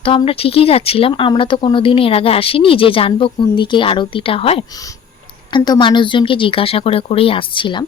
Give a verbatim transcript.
তো আমরা ঠিকই যাচ্ছিলাম, আমরা তো কোনোদিনও এর আগে আসিনি যে জানবো কোন দিকে আরতিটা হয়, তো মানুষজনকে জিজ্ঞাসা করে করেই আসছিলাম।